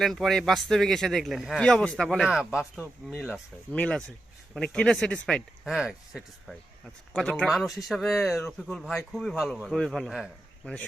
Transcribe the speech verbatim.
পরে বাস্তবে এসে দেখলেন কি অবস্থা বলেন? না, বাস্তব মিল আছে, মিল আছে মানে কিনে স্যাটিসফাইড? হ্যাঁ, স্যাটিসফাইড। আচ্ছা, কত মানুষ হিসাবে রফিকুল ভাই খুবই ভালো মানুষ, খুবই ভালো। হ্যাঁ, মানে